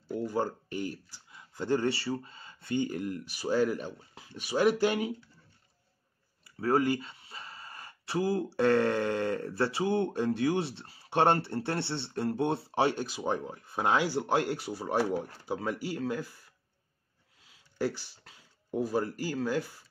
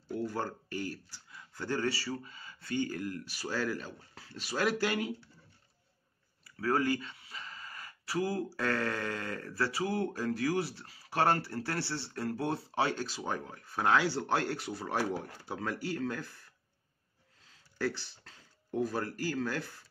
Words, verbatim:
اوفر تمانية. فدي الريشيو في السؤال الاول. السؤال الثاني بيقول لي two uh, the two induced current intensities in both I X و I Y. فانا عايز ال I X over ال I Y. طب ما ال E M F X over ال E M F